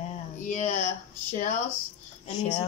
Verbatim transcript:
Yeah, shells. And shells. He's